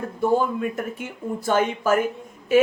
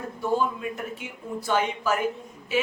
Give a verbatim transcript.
दो मीटर की ऊंचाई पर